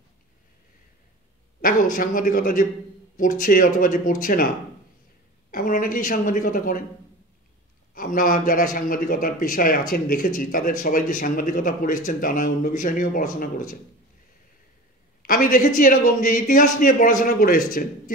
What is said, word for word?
দেখো, সাংবাদিকতা যে পড়ছে অথবা যে পড়ছে না, এমন অনেকেই সাংবাদিকতা করেন। আমরা যারা সাংবাদিকতার পেশায় আছেন দেখেছি, তাদের সবাই যে সাংবাদিকতা পড়ে এসছেন তা নয়, অন্য বিষয় নিয়েও পড়াশোনা করেছেন। আমি দেখেছি এরকম যে ইতিহাস নিয়ে পড়াশোনা করে এসছেন,